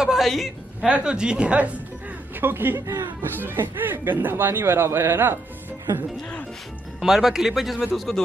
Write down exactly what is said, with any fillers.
भाई है तो जीनियस, क्योंकि उसमें गंदा पानी भरा हुआ है ना। हमारे पास क्लिप है जिसमें तो उसको